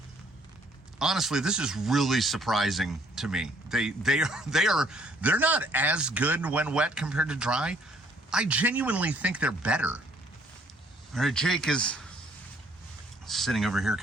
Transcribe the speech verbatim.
honestly, this is really surprising to me. They they are they are they're not as good when wet compared to dry. I genuinely think they're better. All right, Jake is sitting over here